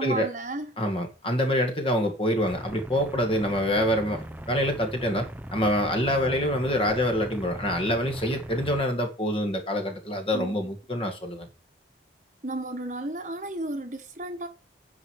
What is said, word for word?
அப்படிங்கிற ஆமாங்க. ஆமாங்க. அந்த மாரி இடத்துக்கு அவங்க போயிருவாங்க. அப்படி போகக்கூடாது. நம்ம வெவ்வேற வேலையில கத்துட்டே இருந்தா, நம்ம எல்லா வேலையிலும் வந்து ராஜாவா இல்லாட்டியும் பரவால்ல. ஆனா எல்லா வேலையும் செய்ய தெரிஞ்சவனா இருந்தா போதும் இந்த காலகட்டத்தில. அதான் ரொம்ப ம். முக்கியம்னு நான் சொல்லுவேன். நம்ம ஒரு நல்ல ஆனா இது ஒரு டிஃபரண்டா